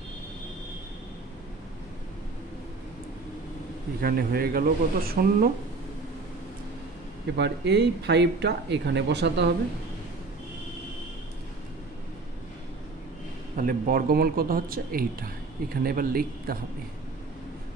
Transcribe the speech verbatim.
এখানে হয়ে গেল কত শূন্য। এবার এই ফাইভটা এখানে বসাতে হবে, তাহলে বর্গমূল কত হচ্ছে এইটা, এখানে এবার লিখতে হবে।